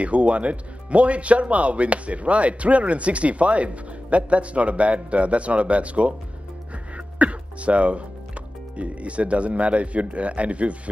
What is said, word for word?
Who won it? Mohit Sharma wins it, right? three hundred sixty-five. That that's not a bad uh, that's not a bad score. So he, he said doesn't matter if you uh, and if you